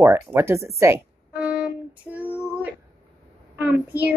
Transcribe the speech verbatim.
for it. What does it say? Um, to um, Peter